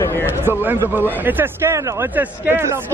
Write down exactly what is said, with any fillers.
Here. It's a lens of a lens. It's a scandal. It's a scandal. It's a